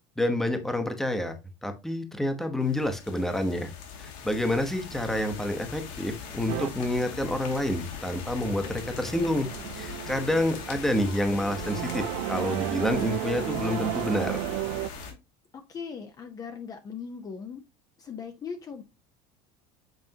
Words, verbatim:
dan banyak orang percaya, tapi ternyata belum jelas kebenarannya. Bagaimana sih cara yang paling efektif untuk mengingatkan orang lain tanpa membuat mereka tersinggung? Kadang ada nih yang malah sensitif kalau dibilang infonya tuh belum tentu benar. Oke, agar nggak menyinggung, sebaiknya coba